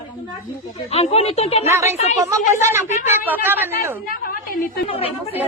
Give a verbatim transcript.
Ang ko nito na rin so pa mo sa nang pipi pa ka man no.